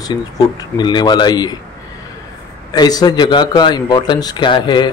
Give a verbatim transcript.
Input मिलने वाला ये। ऐसा जगह का इम्पोर्टेंस क्या है